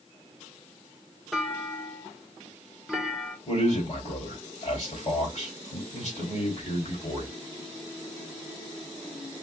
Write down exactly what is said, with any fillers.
"What is it, my brother?" asked the fox, who instantly appeared before him.